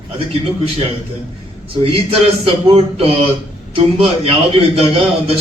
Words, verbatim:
ಅದಕ್ಕೆ ಇನ್ನೂ ಖುಷಿ ಆಗುತ್ತೆ. ಸೊ ಈ ತರ ಸಪೋರ್ಟ್ ತುಂಬಾ ಯಾವಾಗ್ಲೂ ಇದ್ದಾಗ ಒಂದಷ್ಟು